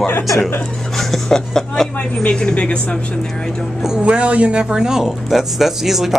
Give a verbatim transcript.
water too. Well, you might be making a big assumption there. I don't know. Well, you never know. That's that's easily possible.